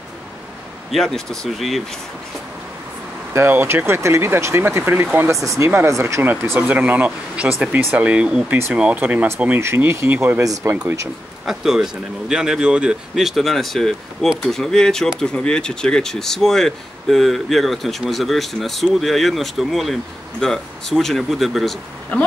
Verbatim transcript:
Jadni što su živi. Očekujete li vi da ćete imati priliku onda se s njima razračunati, s obzirom na ono što ste pisali u pismima otvorima, spominjući njih i njihove veze s Plenkovićem? A to veze nema ovdje. Ja ne bi ovdje ništa, danas je u optužno vijeće, optužno vijeće će reći svoje, e, vjerojatno ćemo završiti na sudu. Ja jedno što molim da suđenje bude brzo.